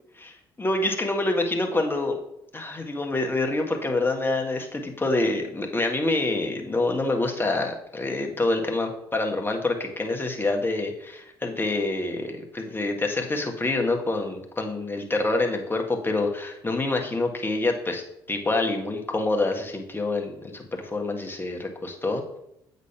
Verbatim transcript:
No, y es que no me lo imagino cuando, ay, digo, me, me río porque en verdad me dan este tipo de, me- a mí me, no, no me gusta eh, todo el tema paranormal porque qué necesidad de, de, pues de, de hacerte sufrir, ¿no? Con, con el terror en el cuerpo, pero no me imagino que ella, pues igual y muy cómoda se sintió en, en su performance y se recostó.